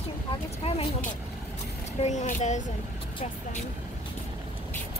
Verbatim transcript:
Pockets, probably my home, like bring one of those and dress them.